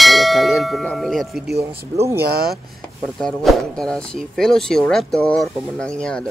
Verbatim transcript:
Kalau kalian pernah melihat video yang sebelumnya, pertarungan antara si Velociraptor, pemenangnya adalah